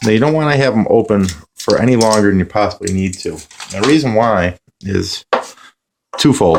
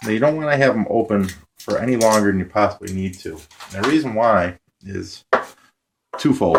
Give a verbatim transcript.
Now, you don't want to have them open for any longer than you possibly need to. And the reason why is twofold.